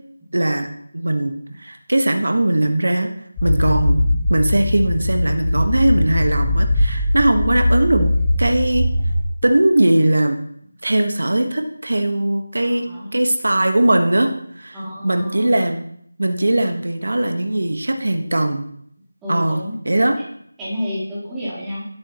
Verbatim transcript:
là mình cái sản phẩm mình làm ra mình còn mình xem khi mình xem lại mình còn thấy mình hài lòng hết, nó không có đáp ứng được cái tính gì là theo sở thích, theo cái uh-huh. cái style của mình á. uh-huh. mình chỉ làm mình chỉ làm vì đó là những gì khách hàng cần. Ừ, ờ, đúng. Vậy đó. Cái, cái này tôi cũng hiểu nha.